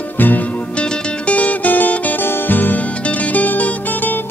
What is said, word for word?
(no speech)